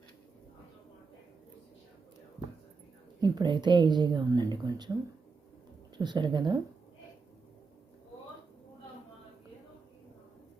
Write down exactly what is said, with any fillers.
ఇప్పుడైతే ఈజీగా ఉందండి. కొంచెం చూసారు కదా.